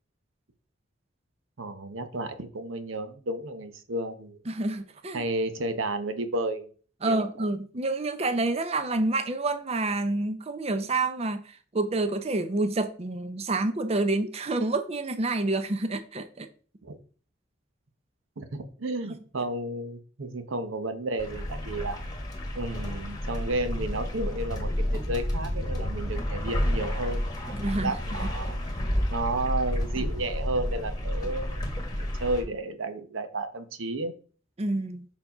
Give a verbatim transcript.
Ờ, nhắc lại thì cũng mới nhớ đúng là ngày xưa thì hay chơi đàn và đi bơi nhiều ờ lắm. ừ. những những cái đấy rất là lành mạnh luôn, và không hiểu sao mà cuộc đời có thể vùi dập ừ, sáng của tớ đến mức như thế này được. Không, không có vấn đề gì, tại vì là ừm, trong game thì nó kiểu như là một cái thế giới khác ấy, nên là mình được thể hiện nhiều hơn, mình cảm giác nó nó dịu nhẹ hơn, nên là tớ chơi để giải giải tỏa tâm trí ấy. Ừ.